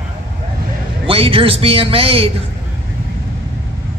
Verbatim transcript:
Wagers being made.